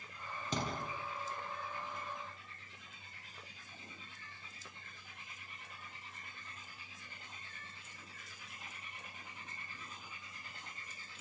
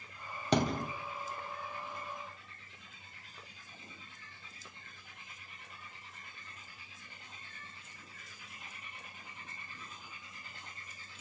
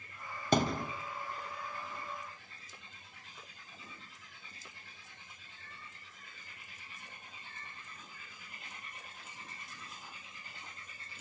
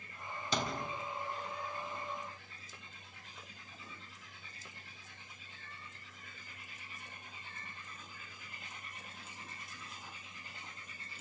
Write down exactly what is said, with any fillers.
(no speech)